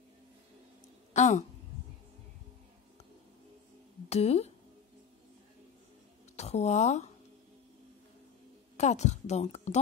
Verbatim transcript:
un, deux, trois, quatre. Donc, dans